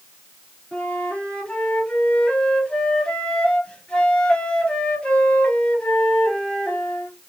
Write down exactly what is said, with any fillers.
(no speech)